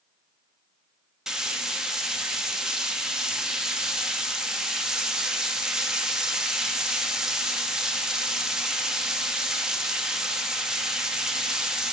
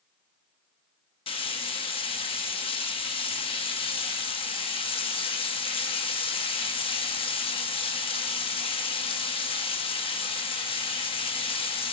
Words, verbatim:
(no speech)